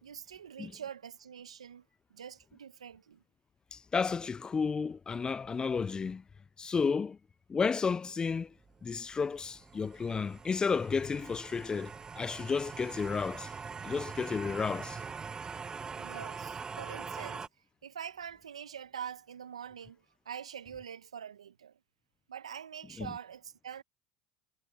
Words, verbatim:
You still reach your destination just differently. That's such a cool ana- analogy. So, when something disrupts your plan, instead of getting frustrated, I should just get a route. Just get a reroute. Yes, for instance, if I can't finish a task in the morning, I schedule it for a later. But I make sure it's done